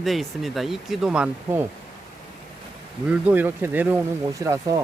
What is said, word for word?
돼 있습니다. 이끼도 많고 물도 이렇게 내려오는 곳이라서